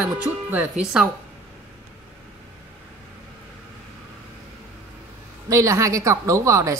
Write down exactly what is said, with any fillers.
một chút về phía sau. Đây là hai cái cọc đấu vào để